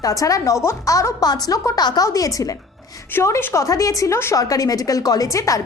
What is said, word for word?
তাছাড়া নগদ আরও পাঁচ লক্ষ টাকাও দিয়েছিলেন। সৌরিশ কথা দিয়েছিল সরকারি মেডিকেল কলেজে তার